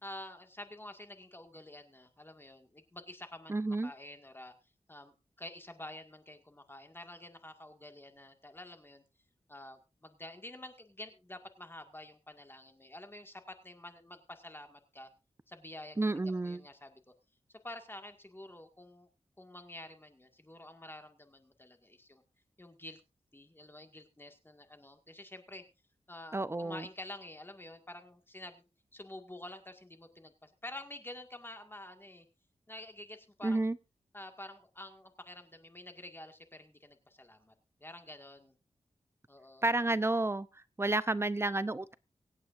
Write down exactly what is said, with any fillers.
Ah, sabi ko kasi naging kaugalian na, alam mo 'yun, like mag-isa ka man Mhm. kumakain or, ah, um, kaya isabayan man kayong kumakain talagang nakakaugalian na ta alam mo 'yun, ah, magda hindi naman ka gan dapat mahaba yung panalangin mo, eh, alam mo yung sapat na yung man magpasalamat ka sa biyayang binigyan mo, Mm. yun nga sabi ko. So, para sa'kin siguro kung kung mangyari man yun, siguro ang mararamdaman mo talaga is yung yung guilty, alam mo yung guiltness na na ano, kasi siyempre, ah, Oo. kumain ka lang, eh, alam mo yun, parang sinabi sumubo ka lang tapos hindi mo pinagpasa parang may gano'n ka ma maano, eh, nage-gets mo parang, Mhm. ah, parang ang ang pakiramdam, eh, may nagregalo sa'yo pero hindi ka nagpasalamat, parang gano'n. Oo. Parang ano, wala ka man lang ano, utak.